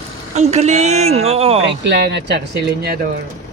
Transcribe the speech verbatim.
Ang galing! Uh, Oo. Brake lang at saka silinyador.